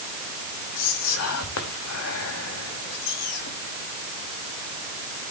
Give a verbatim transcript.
suckers.